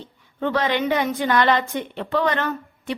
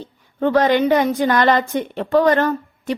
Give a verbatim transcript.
ரூபாய் ரெண்டு அஞ்சு நாலாச்சு. எப்போ வரும்?